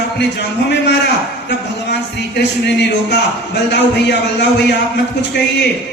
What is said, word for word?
अपने जांघों में मारा, तब भगवान श्री कृष्ण ने रोका, बलदाऊ भैया बलदाऊ भैया आप मत कुछ कहिए।